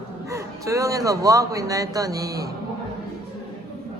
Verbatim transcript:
조용해서 뭐 하고 있나 했더니